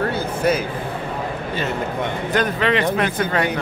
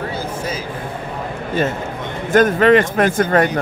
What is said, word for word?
Pretty safe. Yeah. He said it's very expensive right now.